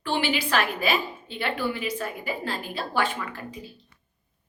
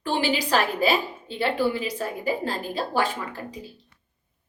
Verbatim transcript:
Two minutes ಆಗಿದೆ. ಈಗ two minutes ಆಗಿದೆ, ನಾನೀಗ ವಾಶ್ ಮಾಡ್ಕೊತೀನಿ.